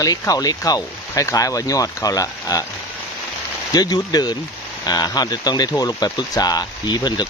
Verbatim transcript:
เล็กเข้าเล็กเข้าคล้ายๆว่ายอดเขาละอ่าเยอะยุดเดินอ่าห้ามจะต้องได้โทรลงไปปรึกษาผีเพิ่นจะ